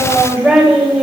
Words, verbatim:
running